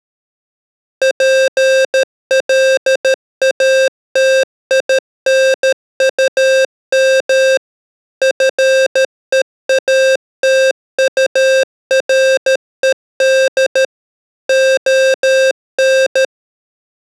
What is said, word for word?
(no speech)